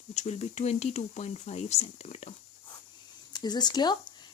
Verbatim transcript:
which will be twenty-two point five centimeter. Is this clear?